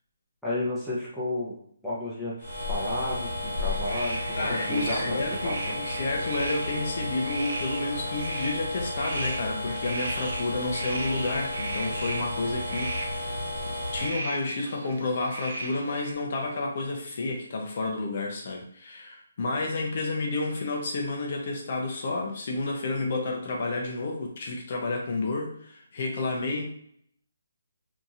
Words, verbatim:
Aí você ficou alguns dias parado no trabalho, ficou Cara, complicado considerando que o explicação. certo era eu ter recebido pelo menos quinze dias de atestado, né, cara? Porque a minha fratura não saiu no lugar. Então foi uma coisa que tinha o raio-x para comprovar a fratura, mas não tava aquela coisa feia que tava fora do lugar, sabe? Mas a empresa me deu um final de semana de atestado só. Segunda-feira me botaram trabalhar de novo, tive que trabalhar com dor. Reclamei